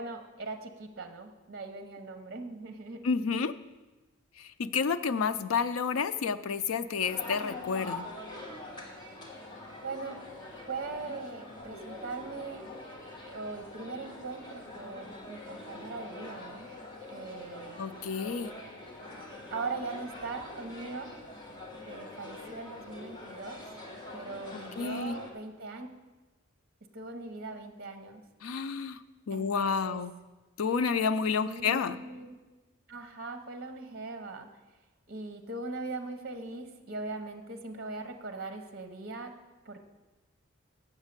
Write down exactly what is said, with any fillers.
Bueno, era chiquita, ¿no? De ahí venía el nombre. Ujú. ¿Y qué es lo que más valoras y aprecias de este recuerdo? Bueno, fue presentarme o el primer encuentro con mi compañera de vida, ¿no? Eh, Okey. Ahora ya no está conmigo, eh, falleció en dos mil veintidós, pero Okey. vivió veinte años, estuvo en mi vida veinte años. Entonces, Guau, tuvo una vida muy longeva. sí, ajá, fue longeva y tuvo una vida muy feliz y obviamente siempre voy a recordar ese día por